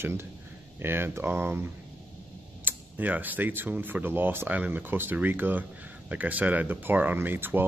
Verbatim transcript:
And um, yeah, stay tuned for the Lost Island of Costa Rica. Like I said, I depart on May twelfth.